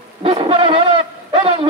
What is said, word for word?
বিশৃঙ্খলা হলে এবং